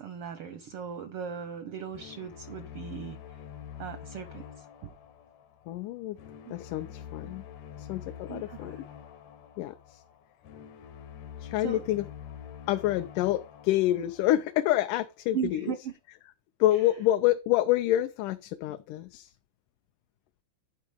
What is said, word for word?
on ladders, so the little shoots would be uh, serpents. Oh, that sounds fun. Sounds like a lot of fun. Yes. Trying so, to think of other adult games or, or activities. But what, what what what were your thoughts about this?